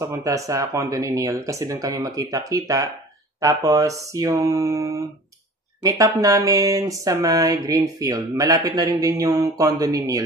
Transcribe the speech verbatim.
papunta sa condo ni Neil kasi doon kami magkita-kita. Tapos yung meet up namin sa may Greenfield. Malapit na rin din yung condo ni Neil.